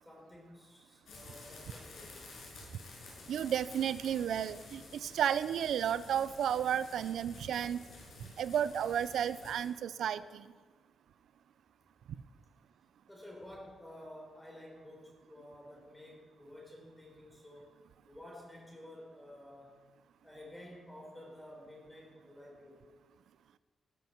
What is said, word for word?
Something You definitely will. It's challenging a lot of our consumption about ourselves and society. That's why what uh, I like books uh, that make virtual thinking. So, what's next your uh, again after the midnight library?